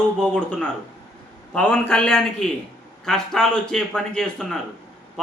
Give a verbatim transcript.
పోగొడుతున్నారు. పవన్ కళ్యాణ్కి కష్టాలు వచ్చే పని చేస్తున్నారు.